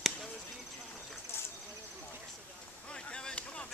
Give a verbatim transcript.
All right, Kevin, come on, baby.